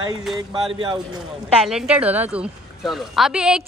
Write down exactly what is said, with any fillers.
एक बार भी आउट नहीं हुआ। टैलेंटेड हो ना तुम। चलो अभी एक